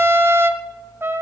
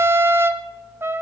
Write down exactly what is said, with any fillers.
(no speech)